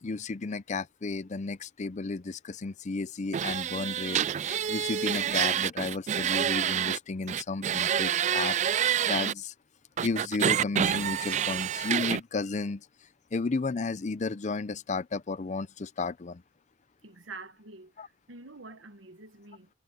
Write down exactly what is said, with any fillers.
You sit in a cafe, the next table is discussing C A C and burn rate. You sit in a cab, the driver tell you he is investing in some fintech app that's gives zero commission mutual funds. You meet cousins. Everyone has either joined a startup or wants to start one. Exactly. And you know what amazes me?